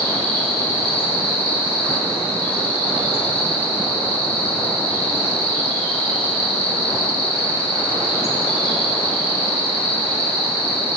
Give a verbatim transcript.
(no speech)